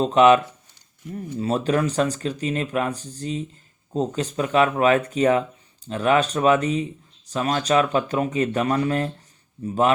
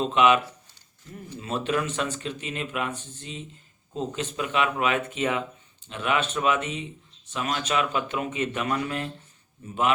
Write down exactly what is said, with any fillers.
Car. Modern संस्कृति ने फ्रांसीसी को किस प्रकार प्रभावित किया? राष्ट्रवादी समाचार पत्रों के दमन में,